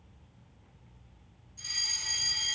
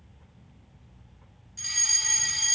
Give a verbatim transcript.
(no speech)